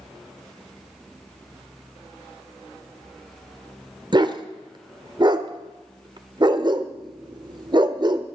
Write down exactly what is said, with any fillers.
(no speech)